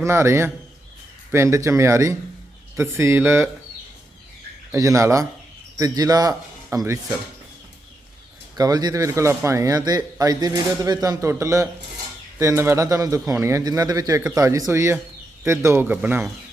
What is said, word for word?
ਬਣਾ ਰਹੇ ਆ ਪਿੰਡ ਚਮਿਆਰੀ, ਤਹਿਸੀਲ ਅਜਨਾਲਾ ਤੇ ਜ਼ਿਲ੍ਹਾ ਅੰਮ੍ਰਿਤਸਰ। ਕਵਲਜੀਤ ਵੀਰ ਕੋਲ ਆਪਾਂ ਆਏ ਆ ਤੇ ਅੱਜ ਦੀ ਵੀਡੀਓ ਦੇ ਵਿੱਚ ਤੁਹਾਨੂੰ ਟੋਟਲ ਤਿੰਨ ਵੈੜਾਂ ਤੁਹਾਨੂੰ ਦਿਖਾਉਣੀਆਂ, ਜਿਨ੍ਹਾਂ ਦੇ ਵਿੱਚ ਇੱਕ ਤਾਜੀ ਸੂਈ ਆ ਤੇ ਦੋ ਗੱਭਣਾ ਵਾ।